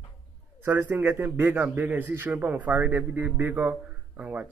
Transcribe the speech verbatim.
So this thing getting bigger and bigger. You see, showing up on fire every day, bigger and what?